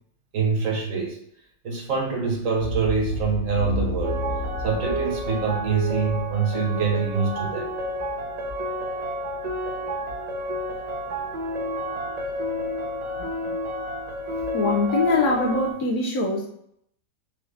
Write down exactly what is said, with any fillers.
in fresh ways. It's fun to discover stories from around the world. Subtitles become easy once you get used to them. One thing I love about T V shows